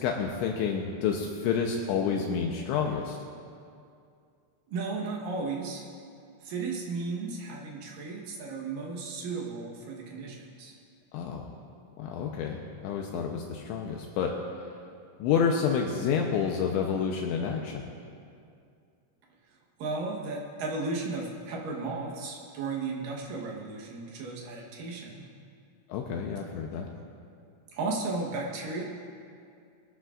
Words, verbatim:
got me thinking, does fittest always mean strongest? No, not always. Fittest means having traits that are most suitable for the conditions. Oh, wow, okay. I always thought it was the strongest. But what are some examples of evolution in action? Well, the evolution of peppered moths during the Industrial Revolution shows adaptation. Okay, yeah, I've heard of that. Also, bacteria